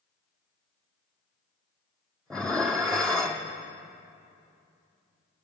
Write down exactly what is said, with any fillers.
(no speech)